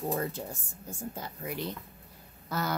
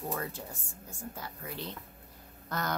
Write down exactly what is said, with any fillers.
gorgeous. Isn't that pretty? Um,